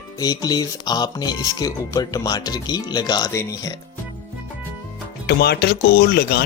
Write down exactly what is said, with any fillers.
एक लेयर आपने इसके ऊपर टमाटर की लगा देनी है। टमाटर को लगाने